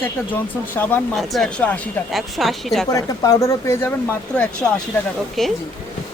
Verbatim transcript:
একটা জনসন সাবান মাত্র একশো আশি টাকা। একশো আশি টাকা। এরপর একটা পাউডারও পেয়ে যাবেন মাত্র একশো আশি টাকা। ওকে।